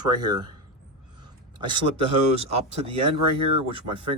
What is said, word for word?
right here. I slipped the hose up to the end right here, which my finger